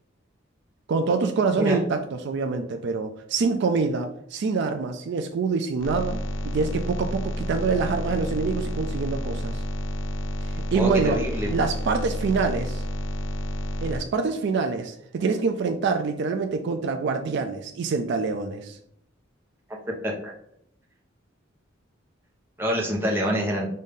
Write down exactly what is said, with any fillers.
Con todos tus corazones Mira, intactos, obviamente, pero sin comida, sin armas, sin escudo y sin nada. Y tienes que poco a poco quitándole las armas a los enemigos y consiguiendo cosas. Y oh, bueno, las partes finales, en las partes finales, te tienes que enfrentar literalmente contra guardianes y centaleones. No, los centaleones eran